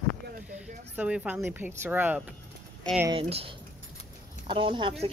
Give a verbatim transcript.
So we finally picked her up, and I don't have to